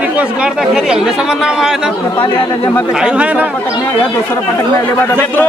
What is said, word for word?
request गर्दाखेरि अहिलेसम्म नआएन, नेपालीहरूले पटक या दोस्रो पटक